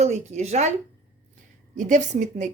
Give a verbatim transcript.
великий жаль, йде в смітник.